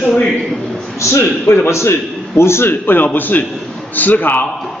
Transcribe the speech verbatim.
速率是为什么是？不是为什么不是？思考。